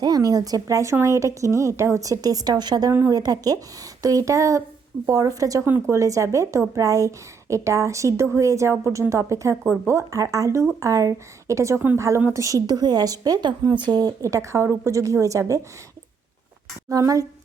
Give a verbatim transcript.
তাই আমি হচ্ছে প্রায় সময় এটা কিনি। এটা হচ্ছে টেস্টটা অসাধারণ হয়ে থাকে। তো এটা বরফটা যখন গলে যাবে তো প্রায় এটা সিদ্ধ হয়ে যাওয়া পর্যন্ত অপেক্ষা করব। আর আলু আর এটা যখন ভালো মতো সিদ্ধ হয়ে আসবে তখন হচ্ছে এটা খাওয়ার উপযোগী হয়ে যাবে। নর্মাল